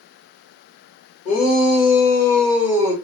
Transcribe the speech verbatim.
Ooh.